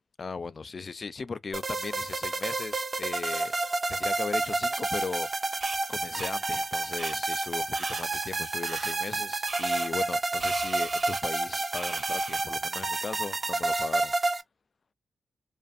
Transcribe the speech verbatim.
Ah, bueno, sí, sí, sí, sí, porque yo también hice seis meses, eh, tendría que haber hecho cinco, pero comencé antes, entonces sí estuve un poquito más de tiempo, estuve los seis meses, y bueno, no sé si en tu país pagan las prácticas, por lo menos en mi caso, no me lo pagaron.